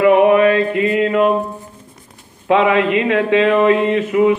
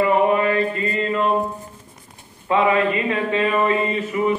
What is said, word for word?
εκείνο παραγίνεται ο Ιησούς